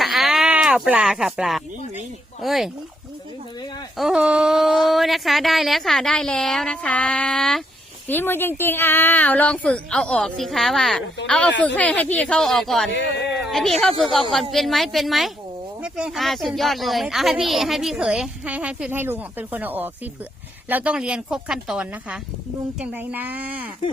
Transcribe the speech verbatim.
อ้าวปลาค่ะปลาเอ้ยโอ้โหนะคะได้แล้วค่ะได้แล้วนะคะฝีมือจริงๆอ้าวลองฝึกเอาออกสิคะว่าเอาเอาฝึกให้ให้พี่เข้าออกก่อนให้พี่เข้าฝึกออกก่อนเป็นไหมเป็นไหมไม่เป็นค่ะสุดยอดเลยเอาให้พี่ให้พี่เขยให้ให้พี่ให้ลุงเป็นคนเอาออกสิเผื่อเราต้องเรียนครบขั้นตอนนะคะลุงจังไรนะ